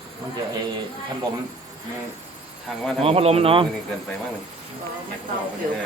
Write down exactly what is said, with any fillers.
มันจะไอ้พัดลมทางว่าอ๋อพัดลมเนาะเกินไปมากเลยอยากลองไปเลย